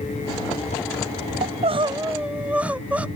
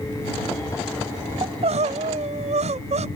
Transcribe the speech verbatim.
(no speech)